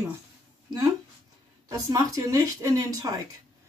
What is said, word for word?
Ne? Das macht ihr nicht in den Teig.